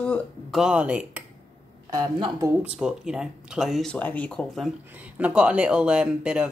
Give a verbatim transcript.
garlic, um, not bulbs, but, you know, cloves, whatever you call them. And I've got a little um, bit of